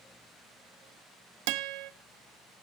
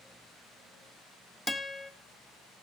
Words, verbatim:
(no speech)